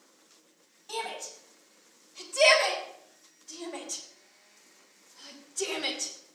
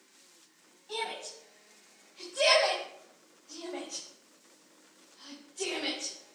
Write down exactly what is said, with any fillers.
Damn it! Damn it! Damn it! Oh, damn it!